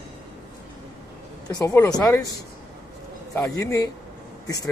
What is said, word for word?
Και στο Βόλος Άρης θα γίνει τις